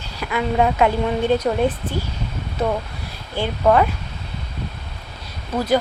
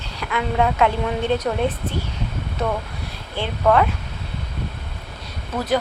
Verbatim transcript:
আমরা কালী মন্দিরে চলে এসেছি। তো এরপর পুজো